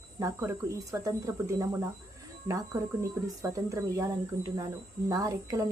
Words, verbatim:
నా కొరకు ఈ స్వతంత్రపు దినమున నా కొరకు నీకు నీ స్వతంత్రం ఇవ్వాలనుకుంటున్నాను. నా రెక్కల